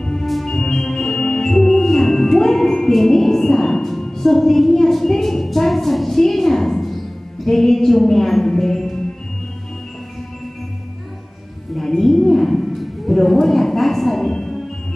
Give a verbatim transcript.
Una fuerte mesa sostenía tres tazas llenas de leche humeante. La niña probó la taza de